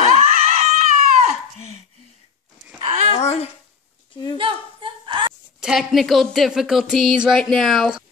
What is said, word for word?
One, two. No. Technical difficulties right now.